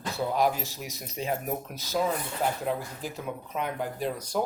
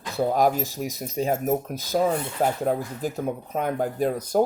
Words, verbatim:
So obviously, since they had no concern the fact that I was the victim of a crime by their associates,